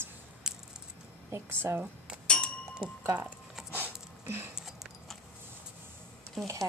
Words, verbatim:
like so. Oh God. Okay.